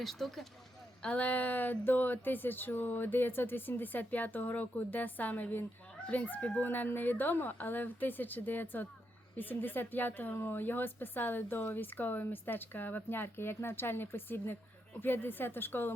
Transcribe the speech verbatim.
штуки. Але до тисяча дев'ятсот вісімдесят п'ятого року, де саме він, в принципі, був нам невідомо, але в тисяча дев'ятсот вісімдесят п'ятому його списали до військового містечка Вапнярки як навчальний посібник у п'ятдесяту школу